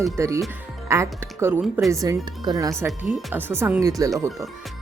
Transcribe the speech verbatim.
काहीतरी ॲक्ट करून प्रेझेंट करण्यासाठी असं सांगितलेलं होतं.